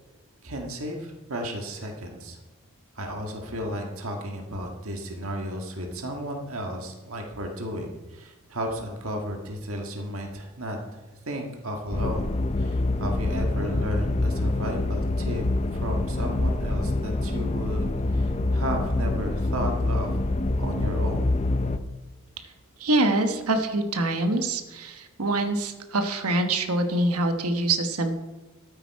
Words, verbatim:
can save precious seconds. I also feel like talking about these scenarios with someone else, like we're doing, helps uncover details you might not think of alone. Have you ever learned a survival tip from someone else that you would have never thought of on your own? Yes, a few times. Once a friend showed me how to use a sim-